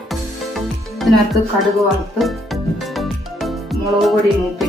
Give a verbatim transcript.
ഇതിനകത്ത് കടുക് വറുത്ത് മുളക് പൊടി മൂപ്പി